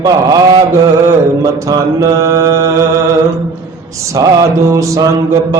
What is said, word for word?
ਭਾਗ ਮਥਨ ਸਾਧੂ ਸੰਗ